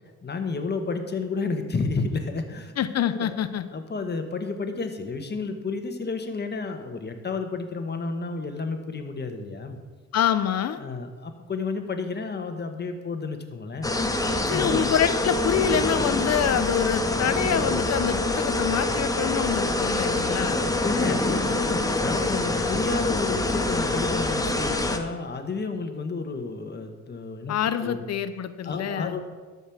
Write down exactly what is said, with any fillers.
நான் எவ்வளோ படிச்சேன்னு கூட எனக்கு தெரியல. அப்போ அது படிக்க படிக்க சில விஷயங்கள் புரியுது. சில விஷயங்கள் ஏன்னா ஒரு எட்டாவது படிக்கிற மாணவன்னா எல்லாமே புரிய முடியாது இல்லையா? ஆமா. அ அப்ப கொஞ்சம் கொஞ்சம் படிக்கிறேன். அது அப்படியே போதுன்னு வச்சுக்கோங்களேன். சரி உங்களுக்கு ஒரு இடத்துல புரியலன்னா வந்து அது ஒரு தடையா வந்துட்டு அந்த புத்தகத்த மாத்தி வைக்கணும்னு உங்களுக்கு தோணல இல்லைங்களா? இல்ல. அதாவது ஒரு புரியாத ஒரு விஷயத்த நம்ம படிக்கும்போது ஸ்ட்ரெயிட்டா அதுவே உங்களுக்கு வந்து ஒரு அ த என்ன சொல்றது? ஆர்வத்த ஆ ஏற்படுத்தும்ல. ஆர்வம்